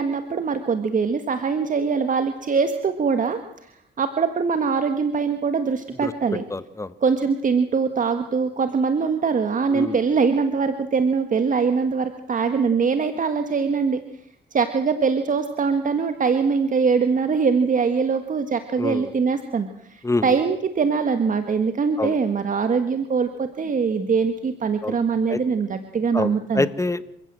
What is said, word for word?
అన్నప్పుడు మరి కొద్దిగా వెళ్ళి సహాయం చేయాలి. వాళ్ళకి చేస్తూ కూడా అప్పుడప్పుడు మన ఆరోగ్యం పైన కూడా దృష్టి దృష్టి పెట్టాలి. పెట్టుకోవాలి. అవును. కొంచెం తింటూ, తాగుతూ కొంతమందుంటారు. ఆ! నేను హ్మ్. పెళ్లయినంత వరకు తినను, పెళ్లయినంత వరకు తాగను. నేనైతే అలా చేయనండి. చక్కగా పెళ్లి చూస్తా ఉంటాను. టైం ఇంకా ఏడున్నర, ఎనిమిది అయ్యేలోపు చక్కగా హ్మ్. ఎళ్లి తినేస్తాను. హుహు. టైంకి తినాలనమాట. ఎందుకంటే అవును. మరి ఆరోగ్యం కోల్పోతే దేనికి అవును. అయి పనికిరామనేది నేను గట్టిగా అవును. నమ్ముతాను. అయితే